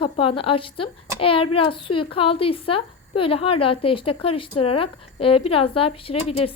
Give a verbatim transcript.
Kapağını açtım. Eğer biraz suyu kaldıysa böyle harlı ateşte karıştırarak biraz daha pişirebilirsiniz.